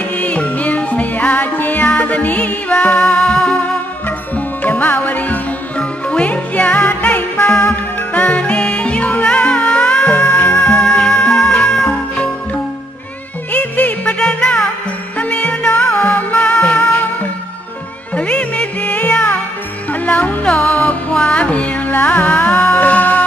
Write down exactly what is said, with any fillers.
မြင်းဆရာချင်းအားသနီးပါဓမ္မဝရီဝင်းပြတိုက်မှာတန်နေယူကဣတိပဒနာသမင်းတော်မှာသတိမေတ္တရာအလောင်းတော်ဖွာမြင်လာ